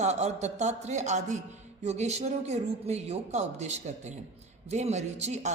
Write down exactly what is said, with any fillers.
और दत्तात्रेय आदि योगेश्वरों के रूप में योग का उपदेश करते हैं। वे मरीचि